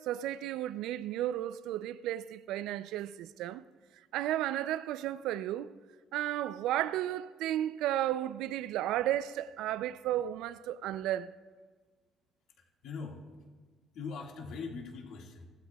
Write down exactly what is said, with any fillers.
Society would need new rules to replace the financial system. I have another question for you. Uh, what do you think uh, would be the hardest habit for women to unlearn? You know, you asked a very beautiful question.